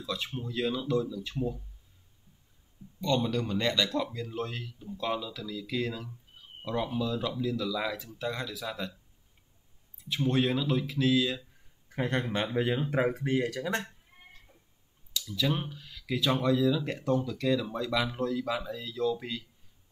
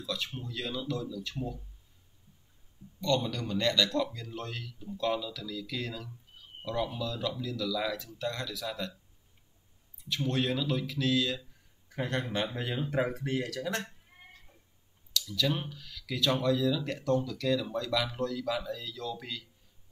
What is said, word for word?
có chmua dơ nó đôi nâng chmua bỏ mà đừng mà nẹ đại có miền lôi đùm con nó thằng kia nâng rọp mơ rọp liên đờ lại chúng ta hay để sao tại chmua dơ nó đôi kia khai khai mà bây giờ nó trời kia chẳng á chẳng cái trong ấy nó kẹt tôn từ kia là mấy ban lôi ban ấy vô pi